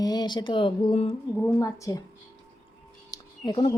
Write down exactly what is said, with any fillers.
এসে তো ঘুম ঘুম আছে এখনো